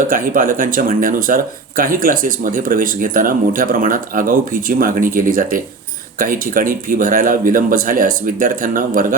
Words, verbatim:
काही पालकांच्या म्हणण्यानुसार काही क्लासेसमध्ये प्रवेश घेताना मोठ्या प्रमाणात आगाऊ फीची मागणी केली जाते. काही ठिकाणी फी भरायला विलंब झाल्यास विद्यार्थ्यांना वर्गात